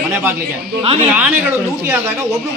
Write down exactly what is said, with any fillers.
ಮನೆ ಬಾಗಿಲಿಗೆ. ಆನೆಗಳು ಲೂಟಿ ಆದಾಗ ಒಬ್ರು